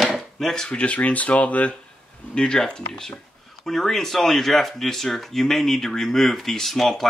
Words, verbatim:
Next, we just reinstall the new draft inducer. When you're reinstalling your draft inducer, you may need to remove these small plastic